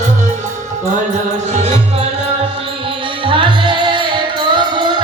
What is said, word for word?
কলসি কলসি ঢালে